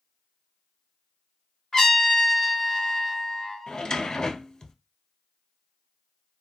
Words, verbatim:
(no speech)